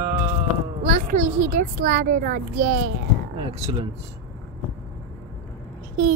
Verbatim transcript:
Oh. Luckily, he just landed on yeah. Excellent.